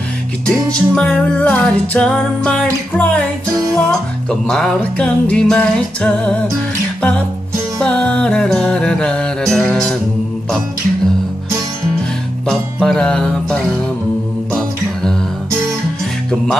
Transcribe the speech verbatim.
คิดถึงฉันไหมเวลาที่เธอนั้นไม่มีใครทะเลาะก็มารักกันดีไหมเธอปั๊บปั๊บดาดาดาดาดาดาปั๊บปั๊บปั๊บปั๊บปั๊บปั๊บก็มา